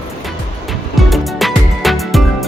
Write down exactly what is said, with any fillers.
(no speech)